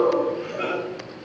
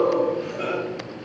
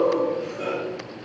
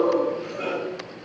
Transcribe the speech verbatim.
(no speech)